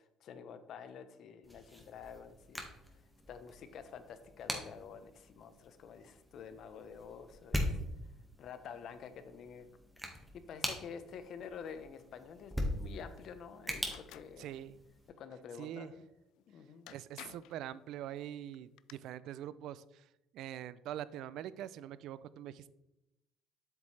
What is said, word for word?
Sono Pilots y Imagine Dragons y estas músicas fantásticas de dragones y monstruos, como dices tú, de Mago de Oz, Rata Blanca, que también... Y parece que este género de, en español es muy amplio, ¿no? Es lo que, sí. Cuando preguntan. Sí, uh-huh. es súper amplio, hay diferentes grupos en toda Latinoamérica, si no me equivoco, tú me dijiste